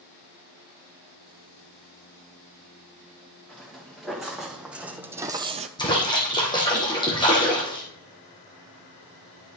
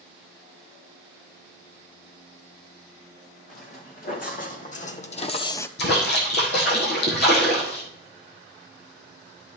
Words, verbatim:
(no speech)